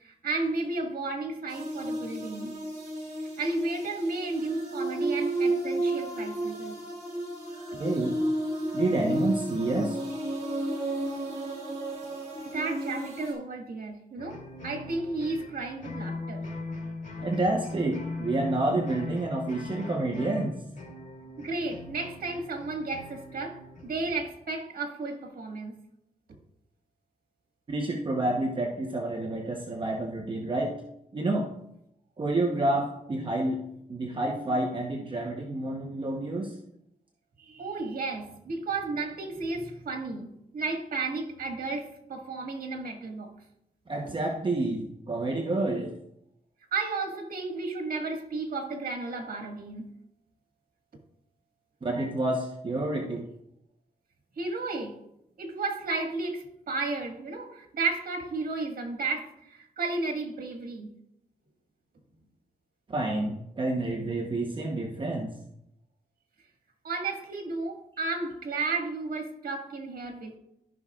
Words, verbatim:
and maybe a warning sign for the building. Elevator may induce comedy and existential crises. Hey, did anyone see us? That janitor over there, you know, I think he is crying with laughter. Fantastic! We are now the building and official comedians. Great, next time someone gets stuck, they'll expect a full performance. We should probably practice our elevator survival routine, right? You know, choreograph the high, the hi-fi and the dramatic monologues. Oh, yes, because nothing says funny like panicked adults performing in a metal box. Exactly, comedy gold. I also think we should never speak of the granola bar again. But it was heroic. Heroic. It was slightly expired, you know. That's not heroism, that's culinary bravery. Fine, culinary bravery, same difference. Honestly, though, I'm glad you were stuck in here with